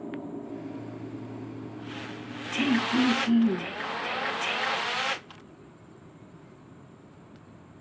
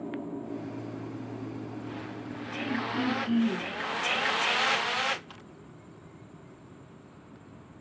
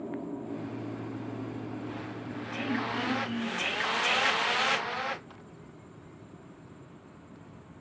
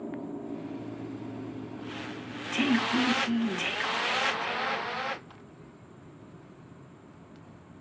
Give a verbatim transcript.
Take